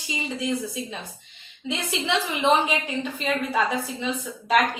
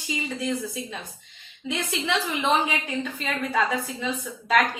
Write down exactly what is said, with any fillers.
shield these signals. These signals will not get interfered with other signals that